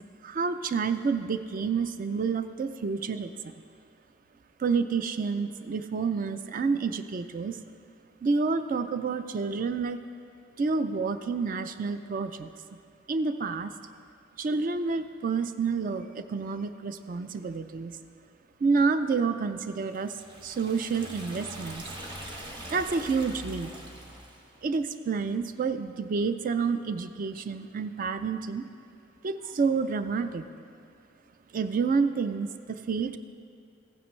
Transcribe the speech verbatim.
How childhood became a symbol of the future itself. Politicians, reformers, and educators, they all talk about children like they are walking national projects. In the past, children were personal or economic responsibilities. Now they are considered as social investments. That's a huge leap. It explains why debates around education and parenting get so dramatic. Everyone thinks the fate